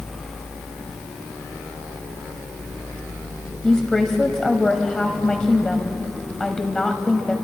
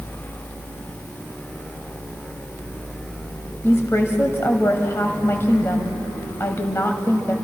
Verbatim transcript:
These bracelets are worth half my kingdom. I do not think they're